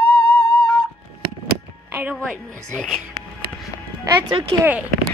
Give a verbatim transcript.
I don't like music. That's okay.